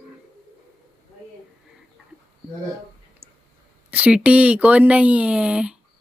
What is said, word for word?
स्वीटी कौन नहीं है?